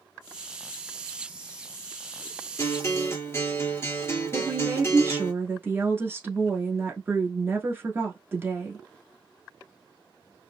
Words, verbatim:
We may be sure that the eldest boy in that brood never forgot the day.